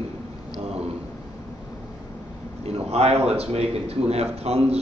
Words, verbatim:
Um, in Ohio, that's making two and a half tons